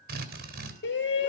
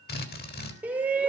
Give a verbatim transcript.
(no speech)